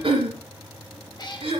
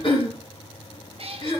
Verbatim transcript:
(no speech)